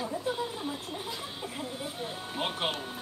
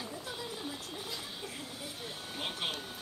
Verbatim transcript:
ポルトガルの街中って感じです。マカオ